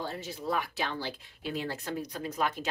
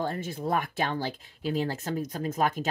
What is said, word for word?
energy is locked down, like, you know what I mean, like something, something's locking down.